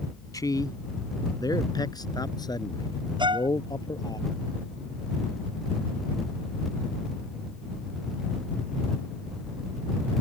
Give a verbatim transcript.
She, there Peck stopped suddenly, rolled up her eyes.